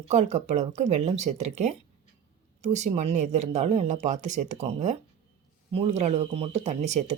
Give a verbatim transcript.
முக்கால் கப் அளவுக்கு வெல்லம் சேர்த்துருக்கேன். தூசி மண் எது இருந்தாலும் நல்லா பார்த்து சேர்த்துக்கோங்க. மூழ்கிற அளவுக்கு மட்டும் தண்ணி சேர்த்து